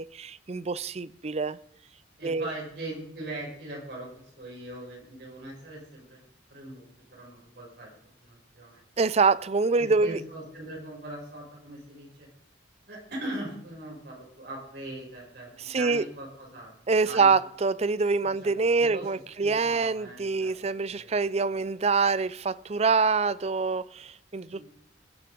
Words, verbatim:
impossibile. E poi Ehm denti vecchi da quello che so io, ove devono essere sempre premuti, però non puoi fare profumazione. Esatto, comunque li Nel dovevi senso, sempre con quella sorta, come si dice, scusa non parlo più, aureta, cioè dargli Sì, qualcos'altro, sai? esatto, te li dovevi Una certa mantenere come filosofinia, eh, clienti, sempre certo, cercare di sì. aumentare il fatturato, quindi tu Mh.